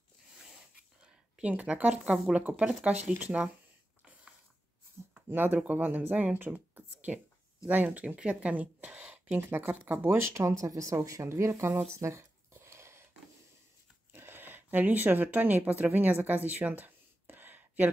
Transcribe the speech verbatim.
Piękna kartka, w ogóle kopertka śliczna. Nadrukowanym zajączym, zajączkiem, kwiatkami. Piękna kartka błyszcząca, wesołych świąt wielkanocnych. Najliczniejsze życzenia i pozdrowienia z okazji świąt